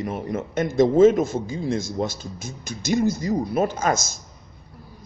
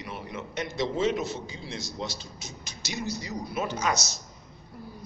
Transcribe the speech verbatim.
You know, you know, and the word of forgiveness was to do, to deal with you, not us.